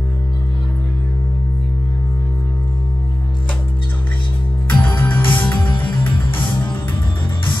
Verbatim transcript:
(no speech)